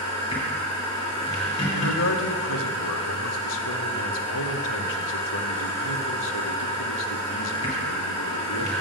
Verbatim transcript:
regard to the present work, I must explain that its whole intentions are threatened to